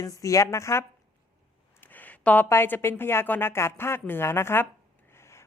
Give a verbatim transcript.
เซียสนะครับต่อไปจะเป็นพยากรณ์อากาศภาคเหนือนะครับ